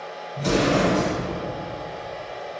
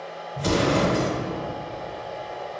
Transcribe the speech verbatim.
(no speech)